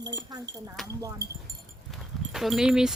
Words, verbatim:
ไว้ข้างสนามบอลตัวนี้มี